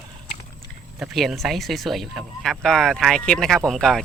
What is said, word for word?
ตะเพียนไซส์สวยๆอยู่ครับครับก็ถ่ายคลิปนะครับผมก็